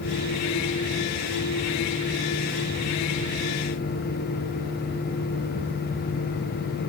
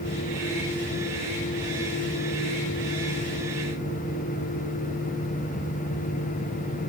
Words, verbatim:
(no speech)